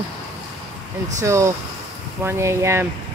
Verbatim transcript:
until one A M